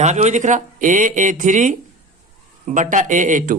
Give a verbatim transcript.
यहाँ पे वही दिख रहा ए ए थ्री बटा ए ए टू,